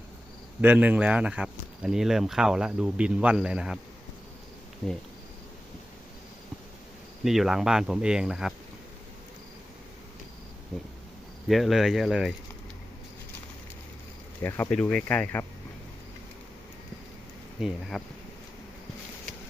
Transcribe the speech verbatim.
เดือนหนึ่งแล้วนะครับอันนี้เริ่มเข้าแล้วดูบินว่อนเลยนะครับนี่นี่อยู่หลังบ้านผมเองนะครับนี่เยอะเลยเยอะเลยเดี๋ยวเข้าไปดูใกล้ๆครับนี่นะครับ